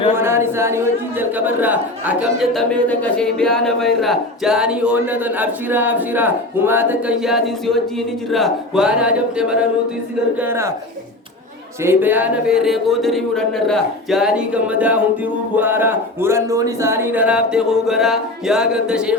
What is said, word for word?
Wanaan isaanii wajjin jalqabarraa akkam jettamee takka sheebiyaa nafa irraa jaanii oonnatan abshiraa abshiraa humaa takka yaatiin si wajjin ni jirra waan ajabte mara nuutiin si gargaara. Sheebiyaa nafa irree qoodarii murannarraa jaanii gammadaa hundi ruubu'aaraa murannoon isaanii nanaaf ta'uu garaa yaa gadda